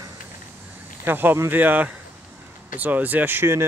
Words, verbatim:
Hier haben wir also sehr schöne